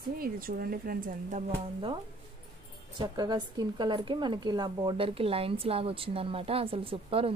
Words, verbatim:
ఇది చూడండి ఫ్రెండ్స్ ఎంత బాగుందో, చక్కగా స్కిన్ కలర్ కి మనకి ఇలా బోర్డర్ కి లైన్స్ లాగా వచ్చిందనమాట. అసలు సూపర్ ఉంది.